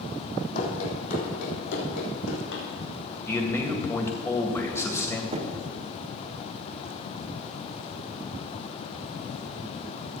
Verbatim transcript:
The Anita point always of stamping.